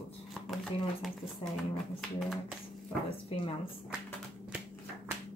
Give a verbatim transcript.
What the universe has to say in reference to your ex for those females.